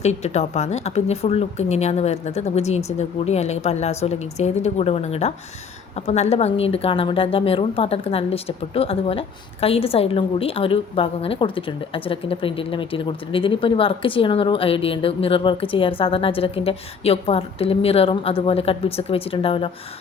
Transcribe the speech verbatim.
പ്ലിറ്റ് ടോപ്പാണ്. അപ്പോൾ ഇതിൻ്റെ ഫുൾ ലുക്ക് ഇങ്ങനെയാണ് വരുന്നത്. നമുക്ക് ജീൻസിൻ്റെ കൂടി അല്ലെങ്കിൽ പല്ലാസോ ലെഗിങ്സ് ഏതിൻ്റെ കൂടെ വേണമെങ്കിൽ ഇടാം. അപ്പോൾ നല്ല ഭംഗിയുണ്ട് കാണാൻ വേണ്ടി. അതിൻ്റെ മെറൂൺ പാർട്ട് എനിക്ക് നല്ല ഇഷ്ടപ്പെട്ടു. അതുപോലെ കയ്യിൻ്റെ സൈഡിലും കൂടി ആ ഒരു ഭാഗം അങ്ങനെ കൊടുത്തിട്ടുണ്ട്. അജ്രക്കിൻ്റെ പ്രിൻറ്റിൻ്റെ മെറ്റീരിയൽ കൊടുത്തിട്ടുണ്ട്. ഇതിനിപ്പോൾ ഇനി വർക്ക് ചെയ്യണമെന്നൊരു ഐഡിയ ഉണ്ട്. മിറർ വർക്ക് ചെയ്യാറ് സാധാരണ അജ്രക്കിൻ്റെ യോക്ക് പാർട്ടിൽ മിററും അതുപോലെ കട്ട് ബീഡ്സൊക്കെ വെച്ചിട്ടുണ്ടാവുമല്ലോ.